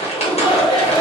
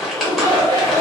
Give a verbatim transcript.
(no speech)